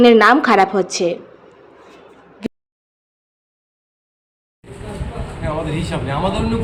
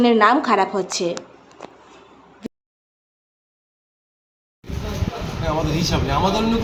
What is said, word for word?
এর নাম খারাপ হচ্ছে। আমাদের হিসাব নেই, আমাদের